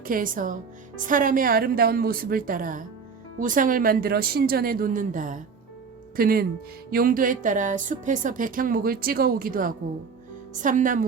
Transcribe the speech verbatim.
그렇게 해서 사람의 아름다운 모습을 따라 우상을 만들어 신전에 놓는다. 그는 용도에 따라 숲에서 백향목을 찍어 오기도 하고 삼나무